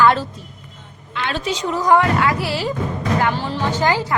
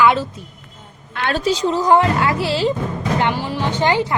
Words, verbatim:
আরতি আরতি শুরু হওয়ার আগেই ব্রাহ্মণ মশাই